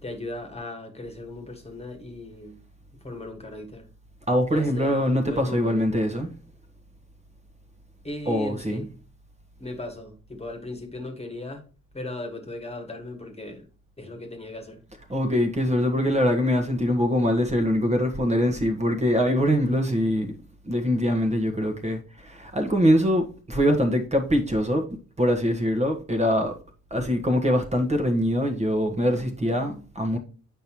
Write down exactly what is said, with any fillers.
te ayuda a crecer como persona y formar un carácter. ¿A vos, por que ejemplo, no te pasó igualmente eso? Y ¿O sí? sí? Me pasó. Tipo, al principio no quería, pero después tuve que adaptarme porque es lo que tenía que hacer. Ok, qué suerte, porque la verdad que me va a sentir un poco mal de ser el único que responder en sí, porque a mí, por ejemplo, sí, definitivamente yo creo que al comienzo fui bastante caprichoso, por así decirlo, era así como que bastante reñido, yo me resistía a mu-